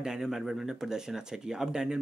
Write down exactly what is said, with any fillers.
Daniel Medvedev ने प्रदर्शन अच्छा किया। अब डैनियल